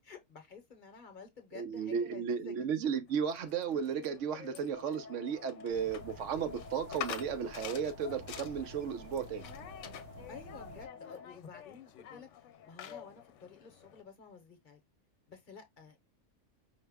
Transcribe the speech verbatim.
باحس إن أنا عملت بجد حاجة اللي اللي لذيذة اللي جدًا. نزلت دي واحدة واللي رجعت دي واحدة تانية خالص، مليئة ب مُفعمة بالطاقة ومليئة بالحيوية، تقدر تكمّل شغل أسبوع تاني. أيوه بجد آه، وبعدين قُلت لك ما هو أنا وأنا في الطريق للشغل باسمع مزيكا عادي، بس لأ،